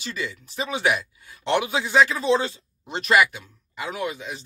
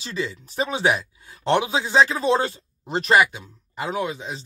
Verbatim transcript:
you did. Simple as that. All those executive orders, retract them. I don't know. Is, is